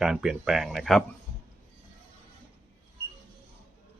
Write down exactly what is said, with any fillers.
การเปลี่ยนแปลงนะครับ